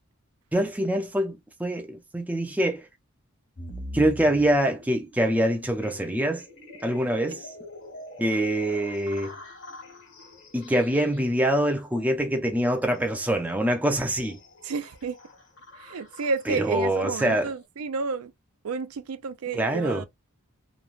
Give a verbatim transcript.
Yo al final fue, fue, fue que dije, creo que había, que, que había dicho groserías alguna vez, que, y que había envidiado el juguete que tenía otra persona, una cosa así. Sí, sí, es que Pero, en esos o sea, momentos, sí, ¿no? Un chiquito que iba claro.